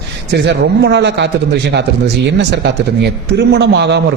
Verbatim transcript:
சரி சார், ரொம்ப நாளாக காத்துட்டு இருந்த விஷயம் காத்துட்டு இருந்த விஷயம் என்ன சார் காத்துட்டு இருந்தீங்க? திருமணம் ஆகாமல்